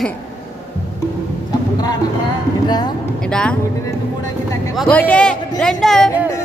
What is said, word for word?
ఏంటా ఏంటా ఒకటి రెండు